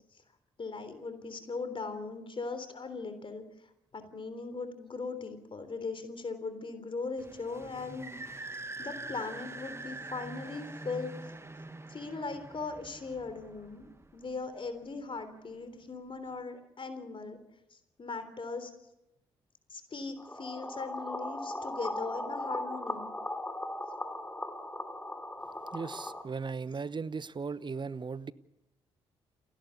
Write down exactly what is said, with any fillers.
Life would be slowed down just a little, but meaning would grow deeper, relationship would be grow richer, and the planet would be finally feel, feel like a shared home where every heartbeat, human or animal, matters, speak, feels, and lives together in a harmony. Yes, when I imagine this world even more